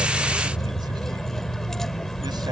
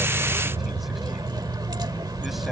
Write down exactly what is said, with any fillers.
(no speech)